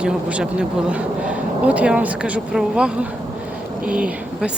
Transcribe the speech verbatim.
Його б вже б не було. От я вам скажу про увагу і без